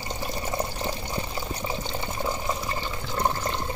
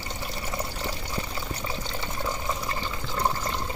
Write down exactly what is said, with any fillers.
(no speech)